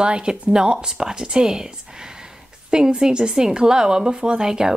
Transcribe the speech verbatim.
like it's not, but it is. Things need to sink lower before they go